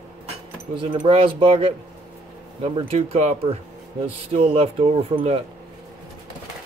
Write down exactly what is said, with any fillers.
goes in the brass bucket. Number two copper. That's still left over from that